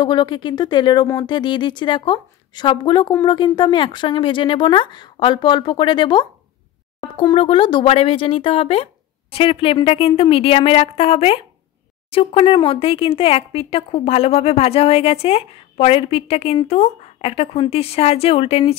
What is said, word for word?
গুলোকে কিন্তু তেলের মধ্যে দিয়ে দিচ্ছি। দেখো সবগুলো কুমড়ো কিন্তু আমি একসঙ্গে ভেজে নেব না, অল্প অল্প করে দেব। সব কুমড়োগুলো দুবারে ভেজে নিতে হবে। গ্যাসের ফ্লেমটা কিন্তু মিডিয়ামে রাখতে হবে। কিছুক্ষণের মধ্যেই কিন্তু এক পিঠটা খুব ভালোভাবে ভাজা হয়ে গেছে। পরের পিঠটা কিন্তু একটা খুন্তির সাহায্যে উল্টে নিচ্ছি।